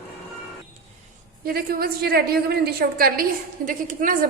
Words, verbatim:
ये देखिए बस ये रेडी हो गई, मैंने डिश आउट कर ली। देखिए कितना